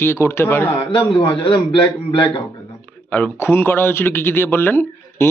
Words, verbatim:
কে করতে পারে? একদম ব্ল্যাক ব্ল্যাক আউট একদম। আর খুন করা হয়েছিল কি কি দিয়ে বললেন?